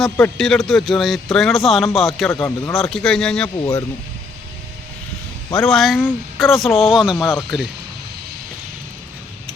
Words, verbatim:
പെട്ടിയിലെടുത്ത് വെച്ചു. ഇത്രയും കൂടെ സാധനം ബാക്കി ഇറക്കാണ്ട്. നിങ്ങൾ ഇറക്കി കഴിഞ്ഞ് കഴിഞ്ഞാൽ പോവായിരുന്നു. മഴ ഭയങ്കര സ്ലോവാണ് മഴ ഇറക്കൽ.